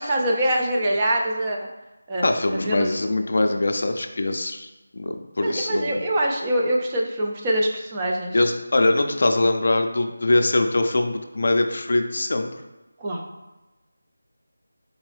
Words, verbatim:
Estás a ver às gargalhadas, a, Há a, a filmes ver uma... mais, muito mais engraçados que esses. Não, por Mas, isso, mas eu, eu acho, eu, eu gostei do filme, gostei das personagens. esse- olha, não te estás a lembrar do devia ser o teu filme de comédia preferido de sempre. Qual?